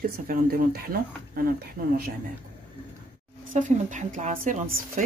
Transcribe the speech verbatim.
صافي غنديرو نطحنو. انا نطحنو ونرجع معكم. صافي من طحنت العصير غنصفي